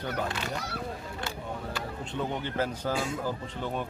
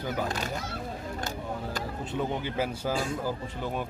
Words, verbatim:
डाली है और कुछ लोगों की पेंशन और कुछ लोगों